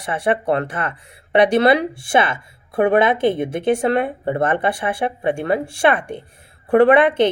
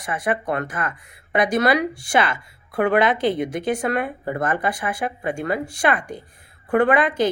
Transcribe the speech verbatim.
शासक कौन था? प्रद्युम्न शाह। खुड़बड़ा के युद्ध के समय गढ़वाल का शासक प्रद्युम्न शाह थे। खुड़बड़ा के